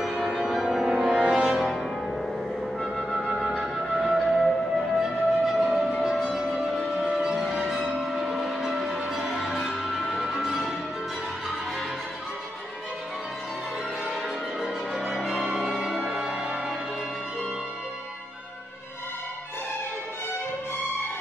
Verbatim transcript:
(no speech)